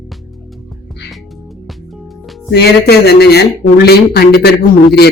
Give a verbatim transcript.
നേരത്തെ തന്നെ ഞാൻ ഉള്ളിയും അണ്ടിപ്പരിപ്പും മുന്തിരിയും